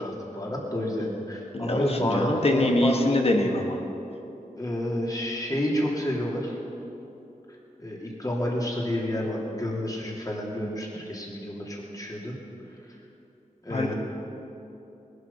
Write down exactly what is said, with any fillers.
Tarafta baharat da o yüzden. Ama Evet, baharat baharatların en iyisini fazla deneyim ama. e, şeyi çok seviyorlar. E, İkram Ali Usta diye bir yer var. Gömme sucuk falan görmüşsündür. Kesin videoları çok düşüyordu. Hani E,